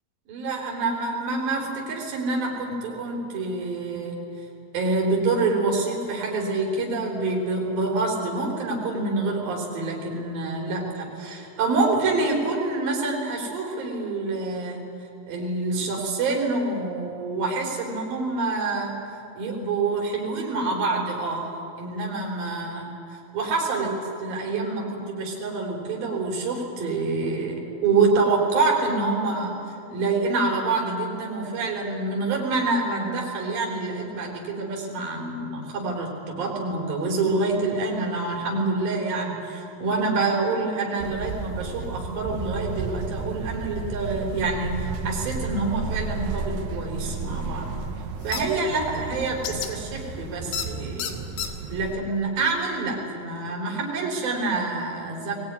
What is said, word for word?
لا انا ما ما, ما افتكرش ان انا كنت قمت آه، بدور الوسيط في حاجه زي كده ب- ب- بقصد. ممكن اكون من غير قصد، لكن آه، لا. أو ممكن يكون مثلا اشوف ال- الشخصين واحس ان هم يبقوا حلوين مع بعض، اه انما ما. وحصلت ايام ما كنت بشتغل وكده وشفت آه، وتوقعت ان هم لايقين على بعض جدا، وفعلا من غير ما انا ما اتدخل يعني لقيت بعد كده بسمع عن خبر ارتباطهم واتجوزوا لغايه الان. انا الحمد لله يعني. وانا بقول انا لغايه ما بشوف اخبارهم لغايه دلوقتي اقول انا اللي ت- يعني حسيت ان هم فعلا كابل كويس مع بعض. فهي لا، هي بتستشف بس، لكن اعمل لا، ما ما حملش انا ذنب.